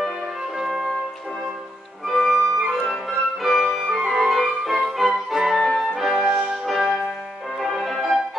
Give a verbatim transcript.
(no speech)